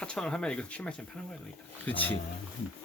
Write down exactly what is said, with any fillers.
사천 원 하면 이거 칠만 원 파는 거야, 거기다. 그렇지. 아.